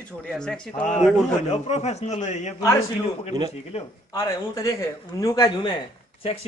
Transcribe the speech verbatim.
छोड़िया सेक्सी तो वो प्रोफेशनल है ये न्यू का झूम है सेक्सी